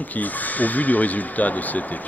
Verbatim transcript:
qui, au vu du résultat de cette étude,